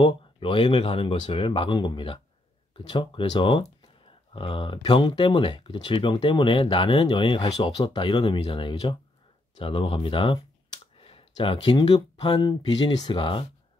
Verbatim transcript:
여행을 가는 것을 막은 겁니다. 그쵸? 그래서 어, 병 때문에, 그죠? 질병 때문에 나는 여행에 갈 수 없었다, 이런 의미잖아요. 그죠? 자, 넘어갑니다. 자, 긴급한 비즈니스가